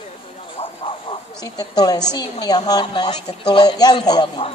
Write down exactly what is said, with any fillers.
Sitten tulee Simmi ja Hanna ja sitten tulee Jäyhä ja Minna.